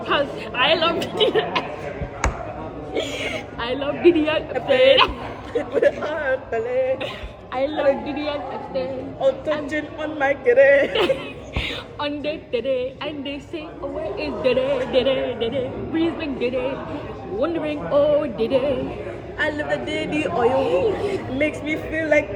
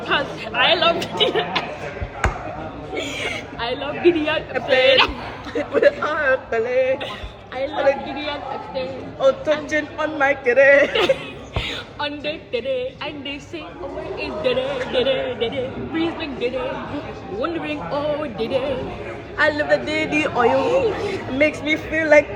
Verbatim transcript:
I love I love Gideon Apple. I love Gideon Apple. Attention on my career. On the career, and they sing, oh, where is Dede, Dede, Dede, breathing Dede, wondering, oh, Dede. I love the Dede oil, makes me feel like